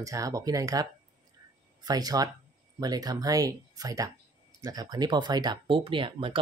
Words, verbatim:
ตอนเช้าบอกพี่นันครับไฟช็อตมันเลยทำให้ไฟดับนะครับคราวนี้พอไฟดับปุ๊บเนี่ยมันก็